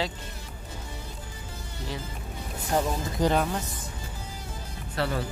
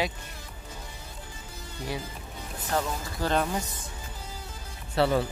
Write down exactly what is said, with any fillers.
Keyin salonni ko'ramiz. Salon